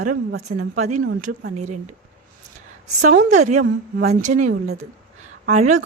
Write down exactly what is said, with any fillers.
வசனம் பதினொன்று பன்னிரெண்டு. சௌந்தர்யம் வஞ்சனை உள்ளது, அழகு